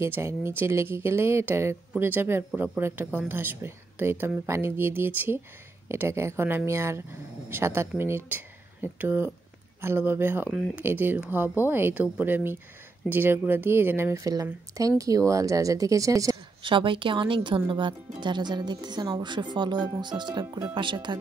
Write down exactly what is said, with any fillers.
লেগে যায়, নিচে লেগে গেলে এটা পুড়ে যাবে আর পুরো পুরো একটা গন্ধ আসবে। তো এই তো আমি পানি দিয়ে দিয়েছি, এটাকে এখন আমি আর সাত আট মিনিট একটু ভালোভাবে এই যে হবো। এই তো উপরে আমি জিরার গুঁড়া দিয়ে এই যে আমি ফেললাম। থ্যাংক ইউ অল যারা যারা দেখেছেন, সবাইকে অনেক ধন্যবাদ। যারা যারা দেখতেছেন অবশ্যই ফলো এবং সাবস্ক্রাইব করে পাশে থাকবেন।